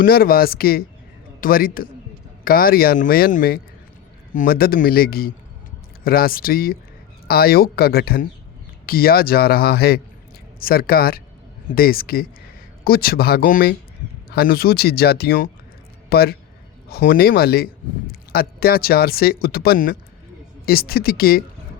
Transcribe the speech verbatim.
पुनर्वास के त्वरित कार्यान्वयन में मदद मिलेगी। राष्ट्रीय आयोग का गठन किया जा रहा है। सरकार देश के कुछ भागों में अनुसूचित जातियों पर होने वाले अत्याचार से उत्पन्न स्थिति के